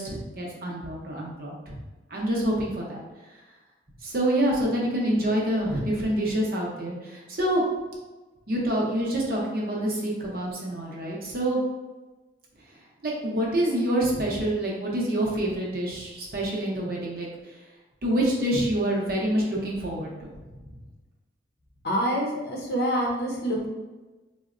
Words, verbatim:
gets unblocked or unclogged. I'm just hoping for that. So yeah, so that you can enjoy the different dishes out there. So you talk you're just talking about the Sikh kebabs and all, right? So like what is your special, like what is your favorite dish, especially in the wedding? Like to which dish you are very much looking forward to? I s- swear I'm just looking